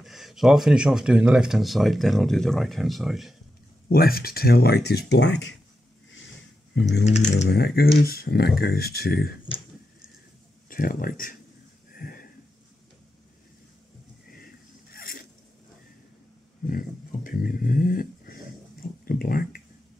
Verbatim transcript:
So I'll finish off doing the left hand side, then I'll do the right hand side. Left tail light is black, and we all know where that goes, and that goes to tail light. Now pop him in there, pop the black,